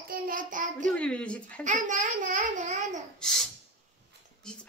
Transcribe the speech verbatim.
انا انا انا انا جيت